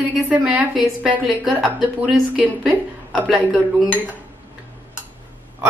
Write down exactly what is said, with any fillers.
तरीके से मैं फेस पैक लेकर अपने पूरे स्किन पे अप्लाई कर लूंगी।